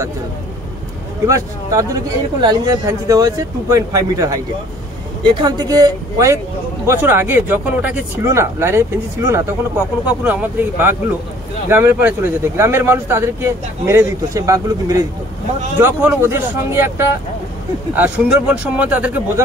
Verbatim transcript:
এবার তার জন্য এরকম লালিঞ্জার ফ্যান্সি দেওয়া হয়েছে টু পয়েন্ট ফাইভ মিটার হাইটে। এখান থেকে কয়েক বছর আগে যখন ওটাকে ছিল না, লাইনের ফেন্সি ছিল না, তখন কখনো কখনো আমাদের এই বাঘগুলো গ্রামের পাড়ে চলে যেত, গ্রামের মানুষ তাদেরকে মেরে দিত, সেই বাঘগুলোকে মেরে দিত। যখন ওদের সঙ্গে একটা সুন্দরবন সম্বন্ধে তাদেরকে বোঝানো